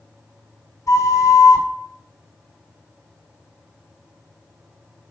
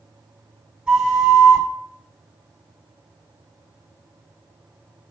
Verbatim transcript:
(no speech)